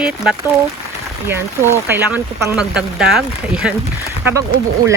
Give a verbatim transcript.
bato. Ayan, so kailangan ko pang magdagdag. Ayan, habang umuulan.